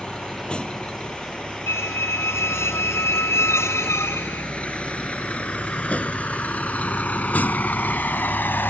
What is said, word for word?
(no speech)